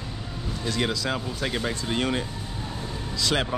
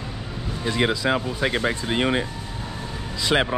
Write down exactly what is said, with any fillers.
is get a sample, take it back to the unit, slap it on